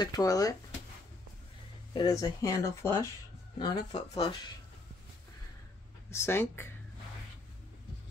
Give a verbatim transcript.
toilet. It is a handle flush, not a foot flush. The sink.